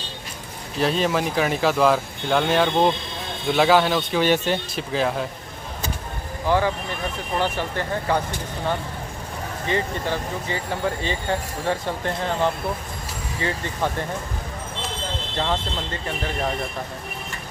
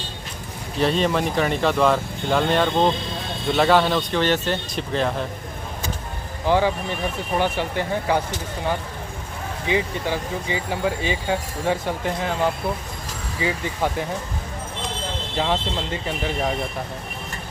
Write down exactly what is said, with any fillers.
यही है मणिकर्णिका द्वार। फिलहाल में यार वो जो लगा है ना उसकी वजह से छिप गया है। और अब हम इधर से थोड़ा चलते हैं काशी विश्वनाथ गेट की तरफ, जो गेट नंबर एक है उधर चलते हैं। हम आपको गेट दिखाते हैं जहाँ से मंदिर के अंदर जाया जाता है।